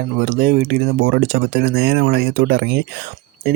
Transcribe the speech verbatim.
വെറുതെ വീട്ടിലിരുന്ന് ബോറടിച്ചപ്പോഴത്തേനും നേരെ നമ്മൾ അയ്യത്തോട്ട് ഇറങ്ങി.